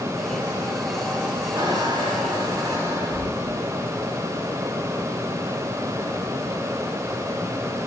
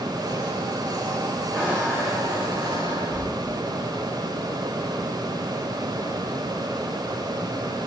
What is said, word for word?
(no speech)